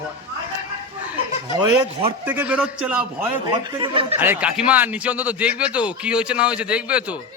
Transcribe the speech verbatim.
ভয়ে ঘর থেকে বেরোচ্ছে না, ভয়ে ঘর থেকে বেরোচ্ছে। আরে কাকিমা নিচে অন্তত দেখবে তো কি হয়েছে না হয়েছে, দেখবে তো।